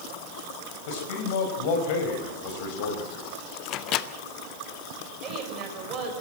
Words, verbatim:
The scheme of blockade was resorted. Dave never was